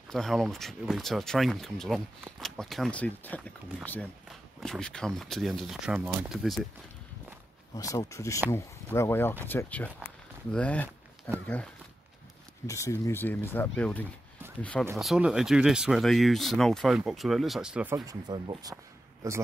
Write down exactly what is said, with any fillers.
I don't know how long it'll be till a train comes along. I can see the Technical Museum, which we've come to the end of the tram line to visit. Nice old traditional railway architecture there. There we go. You can just see the museum is that building in front of us. Oh look, they do this where they use an old phone box, although it looks like still a functioning phone box.